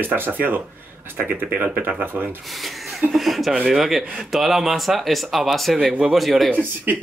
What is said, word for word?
estar saciado hasta que te pega el petardazo dentro. O sea, me digo que toda la masa es a base de huevos y Oreo. Sí.